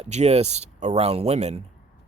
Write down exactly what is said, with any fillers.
just around women,